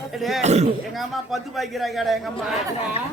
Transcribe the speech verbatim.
எங்க அம்மா பத்து பாய்க்கிறாங்க எங்க அம்மா